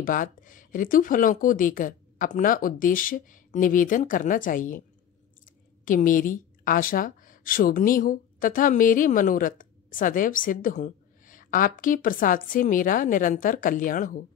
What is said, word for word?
बात ऋतुफलों को देकर अपना उद्देश्य निवेदन करना चाहिए कि मेरी आशा शोभनी हो तथा मेरे मनोरथ सदैव सिद्ध हों। आपके प्रसाद से मेरा निरंतर कल्याण हो।